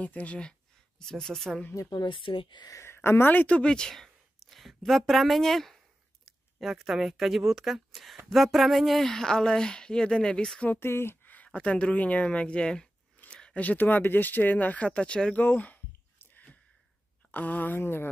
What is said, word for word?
takže my sme sa sem nepomestili. A mali tu byť dva pramene, jak tam je, kadibúdka, dva pramene, ale jeden je vyschnutý a ten druhý nevieme, kde je. Takže tu má byť ešte jedna chata čergov a neviem.